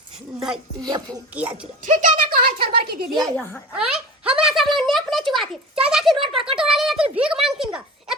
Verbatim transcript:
नहीं ये फूकिया छु ठीक है ना कहै छर बड़की दीदी यहां आय हमरा सब नेप ने चुआती चल जाती रोड पर कटोरा ले जाती भीख मांगतीन ग